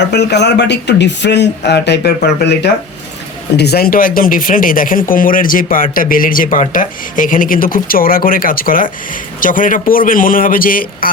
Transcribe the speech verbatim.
Purple colour, but একটু different টাইপের purple. এটা ডিজাইনটাও একদম ডিফারেন্ট। এই দেখেন কোমরের যে পার্টটা, বেলের যে পার্টটা, এখানে কিন্তু খুব চওড়া করে কাজ করা। যখন এটা পরবেন মনে হবে যে